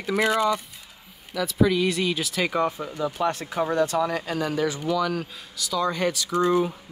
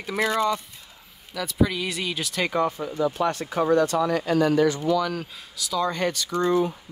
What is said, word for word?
Take the mirror off. That's pretty easy. You just take off the plastic cover that's on it, and then there's one star head screw